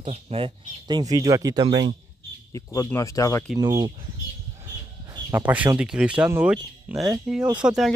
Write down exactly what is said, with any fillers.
né? Tem vídeo aqui também de quando nós estávamos aqui no na Paixão de Cristo à noite, né? E eu só tenho a